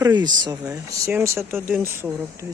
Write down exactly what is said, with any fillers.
Рисове, сімдесят один сорок.